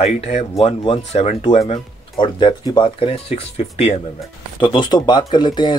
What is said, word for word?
Height है one one seven to M M और depth की बात करें सिक्स फिफ्टी एम एम है। तो दोस्तों बात कर लेते हैं